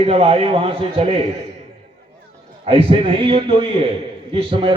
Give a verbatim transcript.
जब आए वहां से चले, ऐसे नहीं युद्ध हुई है जिस समय